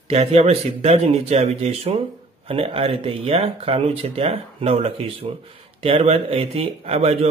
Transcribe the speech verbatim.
ત્યાંથી આપણે સીધા જ નીચે આવી જઈશું અને આ રીતે અહીંયા ખાનું છે ત્યાં નવ લખીશું. ત્યારબાદ અહીંથી આ બાજુ